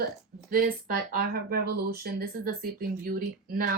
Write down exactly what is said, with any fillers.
this by I Heart Revolution. This is the Sleeping Beauty. Now